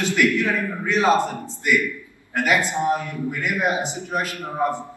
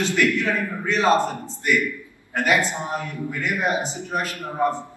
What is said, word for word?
It's there. You don't even realize that it's there. And that's how, you, whenever a situation arrives,